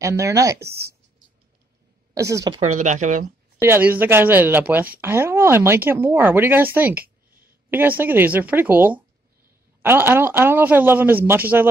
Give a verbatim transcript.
and they're nice. This is popcorn on the back of him. So yeah, these are the guys I ended up with. I don't know, I might get more. What do you guys think? What do you guys think of these? They're pretty cool. I don't, I don't, I don't know if I love them as much as I love